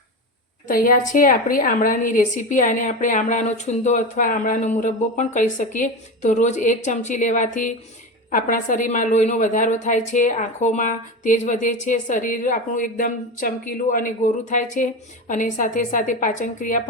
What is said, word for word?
તૈયાર છે આપણી આમળાની રેસીપી. અને આપણે આમળાનો છુંદો અથવા આમળાનો મુરબ્બો પણ કહી શકીએ. તો રોજ એક ચમચી લેવાથી આપણા શરીરમાં લોહીનો વધારો થાય છે, આંખોમાં તેજ વધે છે, શરીર આપણું એકદમ ચમકીલું અને ગોરું થાય છે અને સાથે સાથે પાચન ક્રિયા